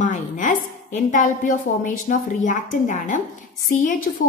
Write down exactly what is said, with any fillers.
minus enthalpy of formation of reactant ആണ് C H four